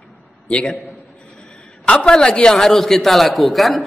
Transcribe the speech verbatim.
Ya kan? Apalagi yang harus kita lakukan?